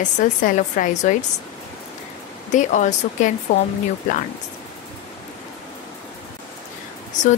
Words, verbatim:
vessel cell of rhizoids. They also can form new plants. So